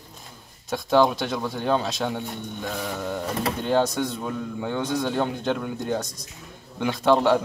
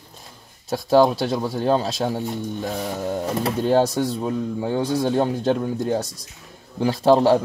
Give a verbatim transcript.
تختار تجربة اليوم عشان المدرياسز والميوزز. اليوم نجرب المدرياسز، بنختار الأرنب.